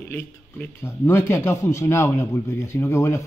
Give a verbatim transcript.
Y listo, ¿viste? No es que acá funcionaba una pulpería, sino que vos la